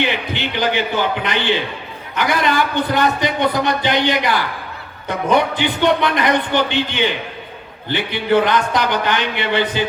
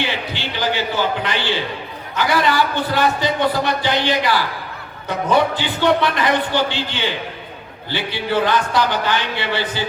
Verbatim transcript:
ठीक लगे तो अपनाइए। अगर आप उस रास्ते को समझ जाइएगा तो वोट जिसको मन है उसको दीजिए, लेकिन जो रास्ता बताएंगे वैसे